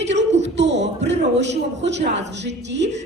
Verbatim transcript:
Руку, хто прирощував хоч раз в житті